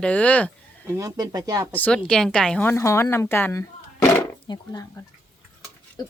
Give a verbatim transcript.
เด้ออันยังเป็นพระเจ้าสดแกงไก่ฮ้อนๆนำกันเนี่ยคุณล่างกันอึ๊บ